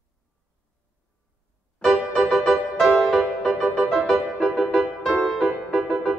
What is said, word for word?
(no speech)